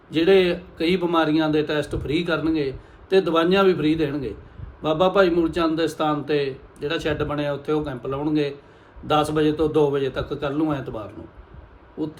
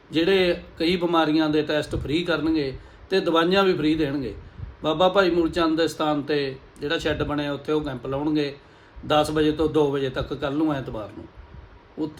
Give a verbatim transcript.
ਜਿਹੜੇ ਕਈ ਬਿਮਾਰੀਆਂ ਦੇ ਟੈਸਟ ਫ੍ਰੀ ਕਰਨਗੇ ਤੇ ਦਵਾਈਆਂ ਵੀ ਫ੍ਰੀ ਦੇਣਗੇ। ਬਾਬਾ ਭਾਈ ਮੂਲਚੰਦ ਦੇ ਸਥਾਨ ਤੇ ਜਿਹੜਾ ਸ਼ੈੱਡ ਬਣਿਆ ਉੱਥੇ ਉਹ ਕੈਂਪ ਲਾਉਣਗੇ ਦਸ ਵਜੇ ਤੋਂ ਦੋ ਵਜੇ ਤੱਕ ਕੱਲ੍ਹ ਨੂੰ ਐਤਵਾਰ ਨੂੰ। ਉੱਥੇ